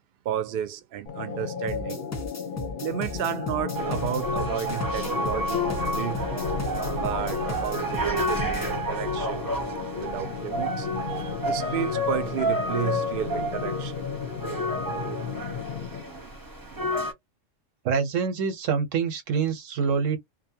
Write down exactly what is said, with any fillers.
pauses, and understanding. Limits are not about avoiding technology completely, but about creating new interaction. Without limits, screens quietly replace real interaction. Presence is something screens slowly